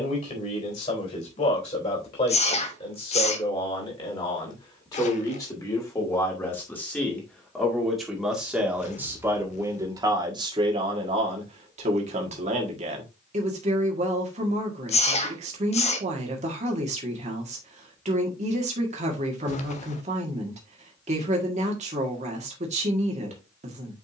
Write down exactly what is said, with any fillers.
we can read in some of his books about the places, and so go on and on, till we reach the beautiful, wide, restless sea, over which we must sail in spite of wind and tide, straight on and on, till we come to land again. It was very well for Margaret that the extreme quiet of the Harley Street house, during Edith's recovery from her confinement, gave her the natural rest which she needed.